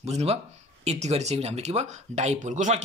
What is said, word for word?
बुझ्नुभयो यति गरिसकेपछि हाम्रो के भयो डाइपोलको